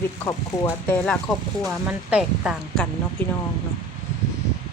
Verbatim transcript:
ชีวิตครอบครัวแต่ละครอบครัวมันแตกต่างกันเนาะพี่น้องเนาะ